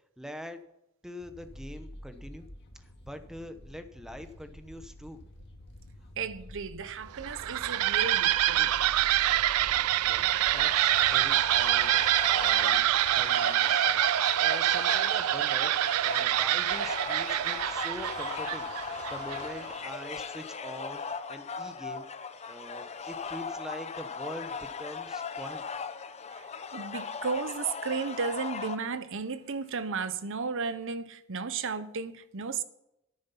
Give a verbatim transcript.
Let uh, the game continue, but uh, let life continues too. Agreed. The happiness is a real victory. Yeah, that's very kind of uh, you telling me that. Uh, sometimes I wonder uh, why these screens feel so comforting. The moment I switch on an e-game, uh, it feels like the world becomes quiet. Because the screen doesn't demand anything from us, no running, no shouting, no